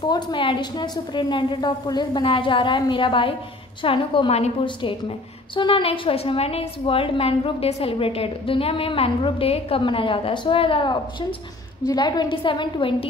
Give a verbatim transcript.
Sports में additional superintendent of police बनाया जा रहा है मीराबाई चानू को मणिपुर स्टेट में। सो ना next question, when is world mangrove day celebrated? दुनिया में मैनग्रोव डे कब मनाया जाता है? सो है the options July twenty seven, twenty